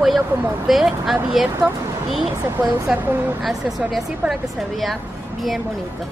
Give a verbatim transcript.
Cuello como V abierto y se puede usar con un accesorio así para que se vea bien bonito.